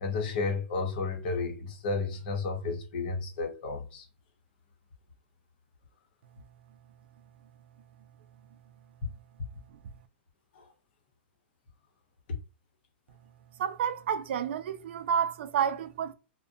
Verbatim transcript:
whether shared or solitary. It's the richness of experience that counts. Sometimes I genuinely feel that society puts